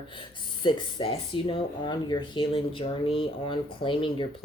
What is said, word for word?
success, you know, on your healing journey, on claiming your place